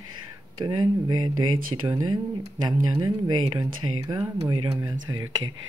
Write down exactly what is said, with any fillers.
또는 왜 뇌 지도는 남녀는 왜 이런 차이가 뭐 이러면서 이렇게